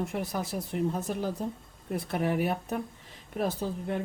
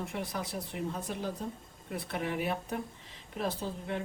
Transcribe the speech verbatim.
Şöyle salça suyunu hazırladım. Göz kararı yaptım. Biraz toz biber